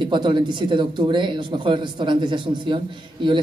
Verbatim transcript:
veinticuatro al veintisiete de octubre en los mejores restaurantes de Asunción y yo les